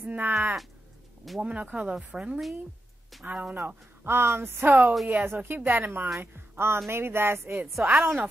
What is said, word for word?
not woman of color friendly. I don't know. Um, so yeah, so keep that in mind. Um, maybe that's it. So I don't know.